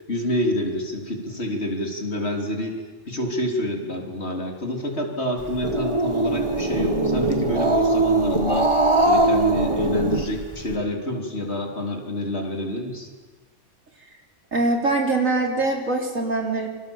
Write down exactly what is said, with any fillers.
Yüzmeye gidebilirsin, fitness'a gidebilirsin ve benzeri birçok şey söylediler bununla alakalı. Fakat daha aklıma yatan tam olarak bir şey yok. Sen peki böyle boş zamanlarında böyle kendini eğlendirecek bir şeyler yapıyor musun ya da bana öneriler verebilir misin? Ee, Ben genelde boş zamanları